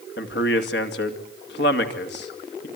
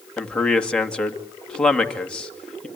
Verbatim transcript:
And Piraeus answered, Telemachus,